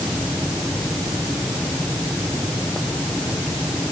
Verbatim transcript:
(no speech)